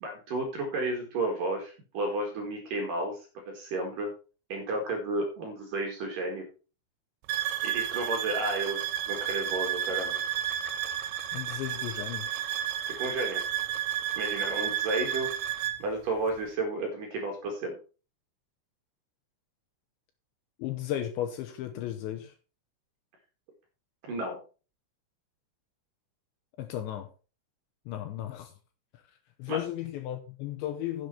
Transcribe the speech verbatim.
Mano, tu trocarias a tua voz pela voz do Mickey Mouse para sempre em troca de um desejo do gênio? E tipo, tu não podes dizer, ah, eu não quero a voz, eu quero. Um desejo do gênio? Tipo um gênio. Imagina, um desejo, mas a tua voz deve ser a do Mickey Mouse para sempre. O desejo pode ser escolher três desejos? Não. Então não. Não, não. A voz do Mickey Mouse é muito horrível.